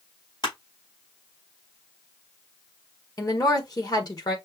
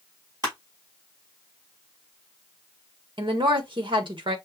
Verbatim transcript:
In the north, he had to drink